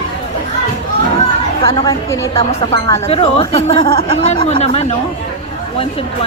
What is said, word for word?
Kano kan kinita mo sa pangalan? Pero oh, tingnan, tingnan mo naman, no? One cent, one